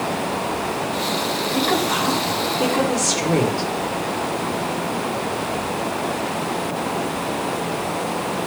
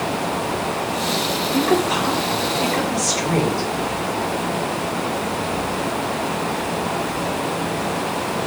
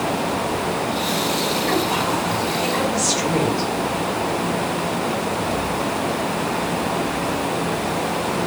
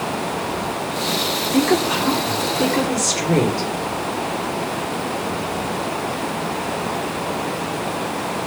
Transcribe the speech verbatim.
You could pop, pick up the strings.